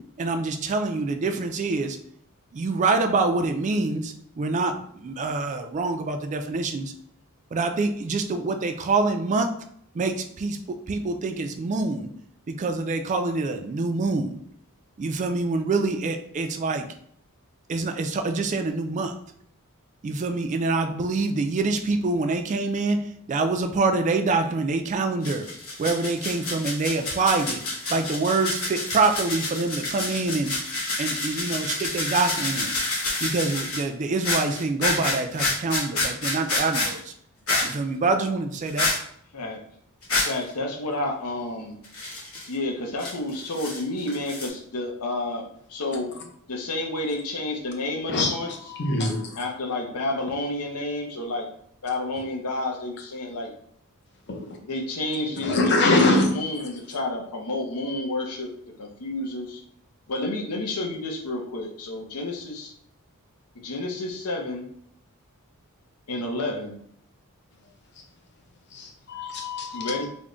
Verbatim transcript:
And I'm just telling you, the difference is you write about what it means. We're not uh, wrong about the definitions. But I think just the, what they call it month makes people, people think it's moon because of they calling it a new moon. You feel me? When really it, it's like, it's not, it's, it's just saying a new month. You feel me? And then I believe the Yiddish people, when they came in, that was a part of their doctrine, their calendar, wherever they came from, and they applied it. Like the words fit properly for them to come in and, and you know, stick their doctrine in. Because the, the Israelites didn't go by that type of calendar. Like they're not the Admirals. You feel me? But I just wanted to say that. Fact. Fact. That's what I, um, yeah, because that's what was told to me, man, because the, uh, so the same way they changed the name of the months mm-hmm. after like Babylonian names or like Babylonian gods, they were saying like they changed it to moon to try to promote moon worship, to confuse us. But let me let me show you this real quick. So Genesis Genesis seven and eleven. You ready?